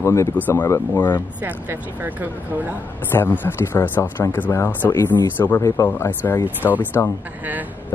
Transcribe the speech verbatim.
We'll maybe go somewhere a bit more. seven fifty for a Coca-Cola. seven fifty for a soft drink as well. So even you sober people, I swear you'd still be stung. Uh-huh.